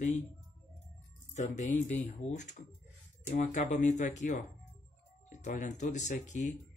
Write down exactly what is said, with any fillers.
bem, também bem rústico. Tem um acabamento aqui, ó. Você tá olhando todo isso aqui,